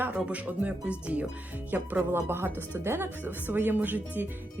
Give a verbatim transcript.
робиш одну якусь дію. Я провела багато студенток в своєму житті,